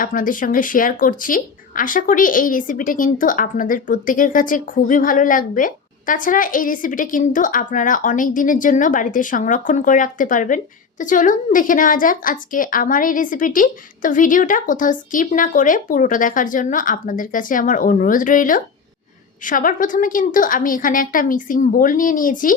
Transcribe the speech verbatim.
আপনাদের সঙ্গে শেয়ার করছি। আশা করি এই রেসিপিটা কিন্তু আপনাদের প্রত্যেকের কাছে খুবই ভালো লাগবে। তাছাড়া এই রেসিপিটা কিন্তু আপনারা অনেক দিনের জন্য বাড়িতে সংরক্ষণ করে রাখতে পারবেন। তো চলুন দেখে নেওয়া যাক আজকে আমার এই রেসিপিটি। তো ভিডিওটা কোথাও স্কিপ না করে পুরোটা দেখার জন্য আপনাদের কাছে আমার অনুরোধ রইল। সবার প্রথমে কিন্তু আমি এখানে একটা মিক্সিং বোল নিয়ে নিয়েছি।